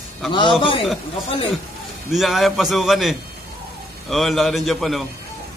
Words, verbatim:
Ang haba eh. Ang kapal eh. Hindi niya kaya pasukan eh. Oh, laki ng Japan oh.